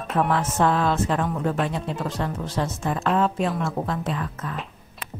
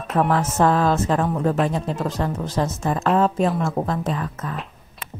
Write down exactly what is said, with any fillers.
ke massal. Sekarang udah banyak nih perusahaan-perusahaan startup yang melakukan P H K.